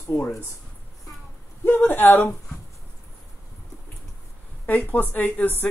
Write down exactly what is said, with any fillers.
four is? Yeah, I'm going to add them. eight plus eight is sixteen.